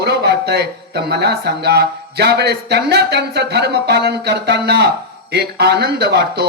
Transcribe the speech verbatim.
गौरव वाटतंय, तर मला सांगा, ज्या वेळेस त्यांना त्यांचं धर्म पालन करताना एक आनंद वाटतो,